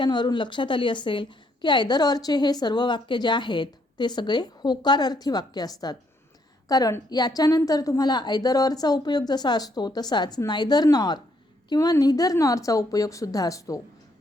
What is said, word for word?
वाक्यांवरून लक्षात आली असेल की आयदर ऑरचे हे सर्व वाक्य जे आहेत ते सगळे होकार अर्थी वाक्य असतात. कारण याच्यानंतर तुम्हाला आयदर ऑरचा उपयोग जसा असतो तसाच नायदर नॉर किंवा निदर नॉरचा उपयोगसुद्धा असतो.